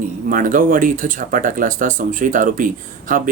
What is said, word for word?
माणगाववाडी इथं छापा टाकला असता संशयित आरोपी हा